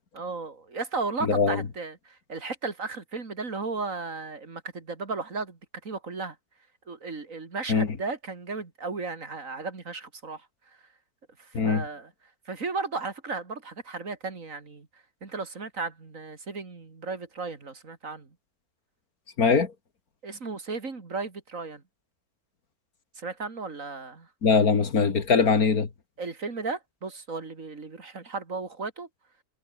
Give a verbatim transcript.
اه يا اسطى، والله ده اللقطه بتاعت الحته اللي في اخر الفيلم ده، اللي هو اما كانت الدبابه لوحدها ضد الكتيبه كلها. ال- ال- المشهد مم. ده كان جامد قوي يعني، ع- عجبني فشخ بصراحه. ف مم. ففي برضه على فكره برضه حاجات حربيه تانية يعني. انت لو سمعت عن سيفينج برايفت رايان، لو سمعت عنه. اسمها ايه؟ اسمه سيفينج برايفت رايان، سمعت عنه ولا؟ لا لا، ما اسمها، بيتكلم عن ايه ده؟ الفيلم ده بص، هو اللي, بي... اللي بيروح الحرب هو واخواته.